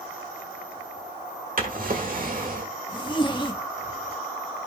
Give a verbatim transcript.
(no speech)